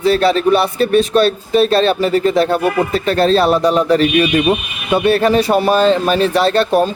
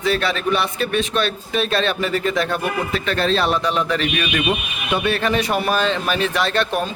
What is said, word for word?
যে গাড়িগুলো আজকে বেশ কয়েকটাই গাড়ি আপনাদেরকে দেখাবো, প্রত্যেকটা গাড়ি আলাদা আলাদা রিভিউ দেব। তবে এখানে সময় মানে জায়গা কম,